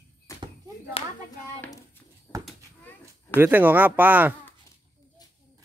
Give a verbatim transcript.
Duitnya nggak ngapa?